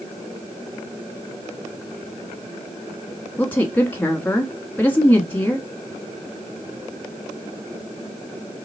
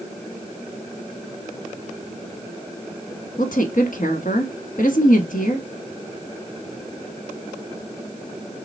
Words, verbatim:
We'll take good care of her, but isn't he a dear?